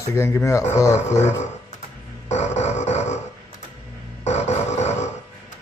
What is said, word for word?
Again, give me that uh, fluid.